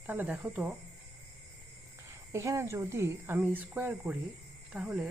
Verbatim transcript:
তাহলে দেখো তো এখানে যদি আমি স্কোয়ার করি তাহলে